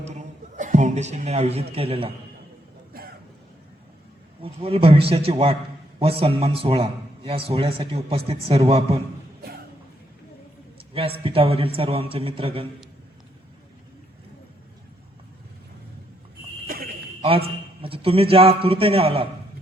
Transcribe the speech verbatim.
फाउंडेशनने आयोजित केलेला उज्ज्वल भविष्याची वाट व सन्मान सोहळा या सोहळ्यासाठी उपस्थित सर्व आपण व्यासपीठावरील सर्व आमचे मित्रगण, आज म्हणजे तुम्ही ज्या आतुरतेने आलात